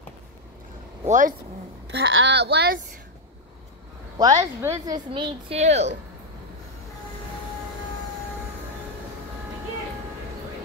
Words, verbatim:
What's uh, what's what does business mean too?